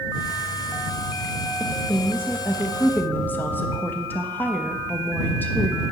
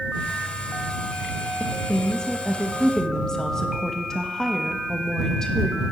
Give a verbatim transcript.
Things are ever grouping themselves according to higher or more interior